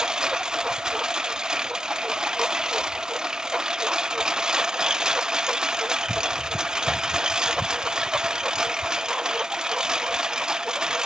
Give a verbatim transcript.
(no speech)